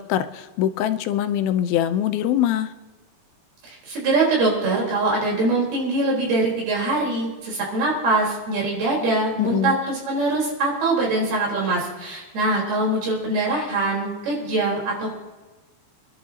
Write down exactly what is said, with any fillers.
dokter, bukan cuma minum jamu di rumah. Segera ke dokter kalau ada demam tinggi lebih dari tiga hari, sesak napas, nyeri dada, Mm-mm. muntah terus-menerus, atau badan sangat lemas. Nah, kalau muncul pendarahan, kejang, atau